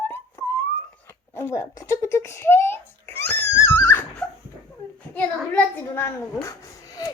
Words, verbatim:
어, 뭐야, 부쩍부쩍 쉐이크. 야, 너 놀랐지, 누나 하는 거 보고.